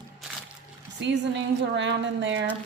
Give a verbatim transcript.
seasonings around in there.